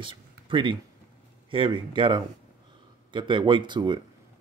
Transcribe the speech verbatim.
It's pretty heavy. Gotta get that weight to it.